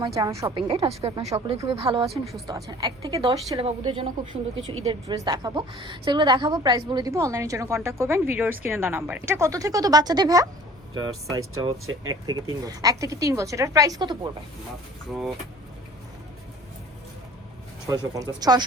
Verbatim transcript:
আমার জানা shopping guide. আজকে আপনারা সকলেই খুবই ভালো আছেন, সুস্থ আছেন। এক থেকে দশ ছেলে বাবুদের জন্য খুব সুন্দর কিছু ঈদের ড্রেস দেখাবো, সেগুলো দেখাবো, প্রাইস বলে দিব। অনলাইনের জন্য কন্ট্যাক্ট করবেন ভিডিওর স্ক্রিনে দেওয়া নাম্বার। এটা কত থেকে কত বাচ্চাদের ভাই? এটার সাইজটা হচ্ছে এক থেকে তিন বছর। এক থেকে তিন বছর। এটার প্রাইস কত পড়বে? মাত্র ছয়শো পঞ্চাশ।